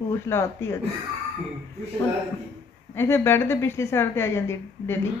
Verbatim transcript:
पूछ लाती इसे बैड के पिछली साइड ते आ जाती डेली